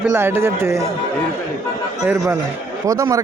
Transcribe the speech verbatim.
పిల్ల ఎట్లా చెప్తే వెయ్యి రూపాయలు పోతాం మరి.